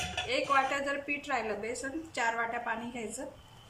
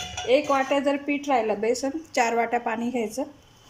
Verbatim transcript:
एक वाट्या जर पीठ राहिलं बेसन चार वाट्या पाणी घ्यायचं